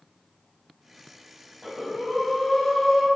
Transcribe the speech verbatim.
(no speech)